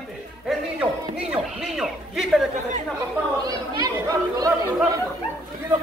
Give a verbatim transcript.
El niño, niño, niño, quítale que se tiene papá, rápido, rápido, rápido.